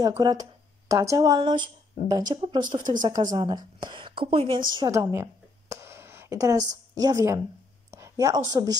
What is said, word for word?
akurat ta działalność będzie po prostu w tych zakazanych. Kupuj więc świadomie. I teraz ja wiem, ja osobiście